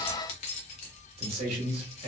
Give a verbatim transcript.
sensations